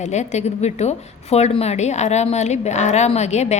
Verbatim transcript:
ತೆಗೆದುಬಿಟ್ಟು ಫೋಲ್ಡ್ ಮಾಡಿ ಆರಾಮಲ್ಲಿ ಆರಾಮಾಗಿ